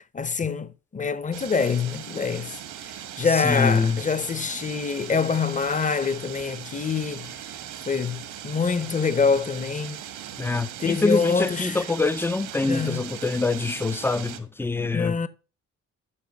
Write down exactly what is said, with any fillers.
Assim, é muito dez, muito dez. Já Sim. já assisti Elba Ramalho também aqui, foi muito legal também. É, Teve um infelizmente aqui em outros Campo Grande não tem muitas hã. oportunidades de show, sabe, porque Hum.